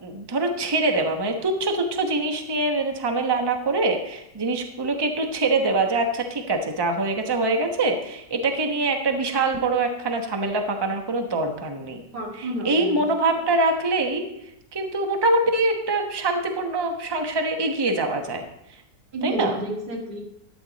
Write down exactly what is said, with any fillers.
ধরো ছেড়ে দেওয়া, মানে তুচ্ছ তুচ্ছ জিনিস নিয়ে মানে ঝামেলা না করে জিনিসগুলোকে একটু ছেড়ে দেওয়া, যে আচ্ছা ঠিক আছে যা হয়ে গেছে হয়ে গেছে, এটাকে নিয়ে একটা বিশাল বড় একখানা ঝামেলা পাকানোর কোনো দরকার নেই। এই মনোভাবটা রাখলেই কিন্তু মোটামুটি একটা শান্তিপূর্ণ সংসারে এগিয়ে যাওয়া যায়, তাই না? এক্স্যাক্টলি।